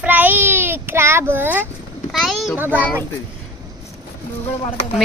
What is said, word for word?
fry crab fry